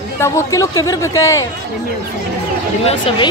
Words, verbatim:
Tá, o quilo que vir porque é?